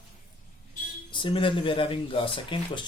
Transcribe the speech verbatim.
Similarly, we are having uh, second question.